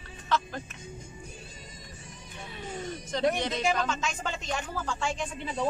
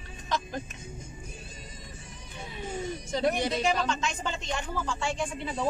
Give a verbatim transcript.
So, hindi kayo mapatay sa balatian mo, mapatay kayo sa ginagawa.